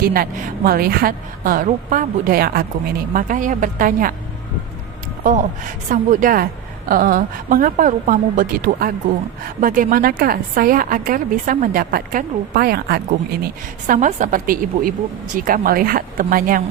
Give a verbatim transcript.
kemiskinan, melihat uh, rupa Buddha yang agung ini. Maka ia bertanya, "Oh, Sang Buddha, Uh, mengapa rupamu begitu agung? Bagaimanakah saya agar bisa mendapatkan rupa yang agung ini?" Sama seperti ibu-ibu jika melihat teman yang